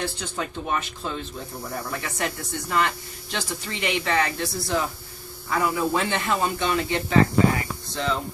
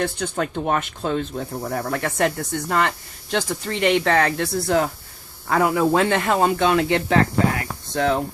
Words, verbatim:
It's just like to wash clothes with or whatever. Like I said, this is not just a three-day bag. This is a, I don't know when the hell I'm going to get back bag. So